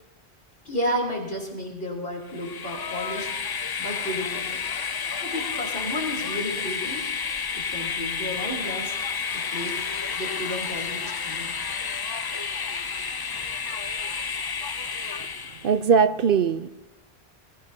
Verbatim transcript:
A I might just make their work look uh, polished but really perfect. But if uh, someone is really creative, it can take their ideas to place they couldn't have reached alone. Exactly.